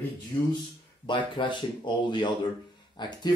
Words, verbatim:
reduce by crashing all the other activities.